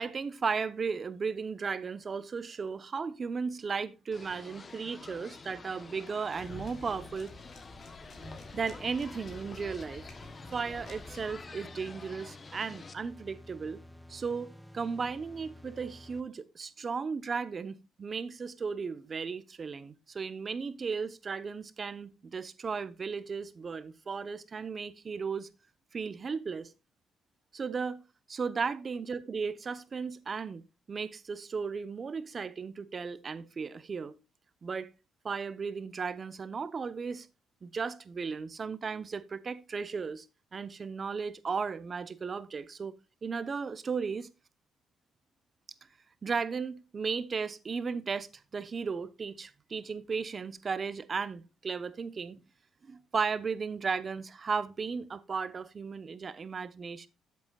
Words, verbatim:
I think fire bre- breathing dragons also show how humans like to imagine creatures that are bigger and more powerful than anything in real life. Fire itself is dangerous and unpredictable, so combining it with a huge, strong dragon makes the story very thrilling. So, in many tales, dragons can destroy villages, burn forests, and make heroes feel helpless. So the so that danger creates suspense and makes the story more exciting to tell and fear hear. But fire breathing dragons are not always just villains. Sometimes they protect treasures, ancient knowledge, or magical objects. So in other stories, dragon may test even test the hero, teach teaching patience, courage, and clever thinking. Fire breathing dragons have been a part of human ija- imagination